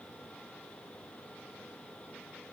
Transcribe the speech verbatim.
(no speech)